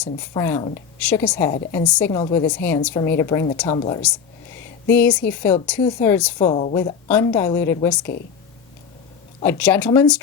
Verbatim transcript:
Jackson frowned, shook his head, and signaled with his hands for me to bring the tumblers. These he filled two-thirds full with undiluted whiskey. "A gentleman's